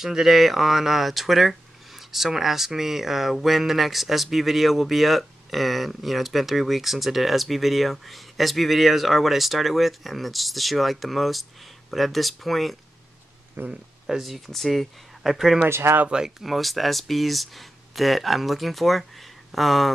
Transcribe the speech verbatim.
Today on uh, Twitter, someone asked me uh, when the next S B video will be up, and you know it's been three weeks since I did an S B video. S B videos are what I started with, and it's the shoe I like the most. But at this point, I mean, as you can see, I pretty much have like most of the S Bs that I'm looking for. Um,